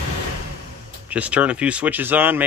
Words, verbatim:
Just turn a few switches on.